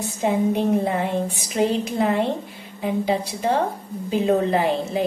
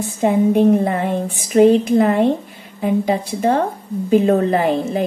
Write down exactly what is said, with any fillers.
standing line, straight line, and touch the below line like